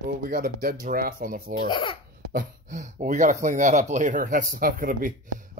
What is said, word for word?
Oh, we got a dead giraffe on the floor. Well, we got to clean that up later. That's not going to be...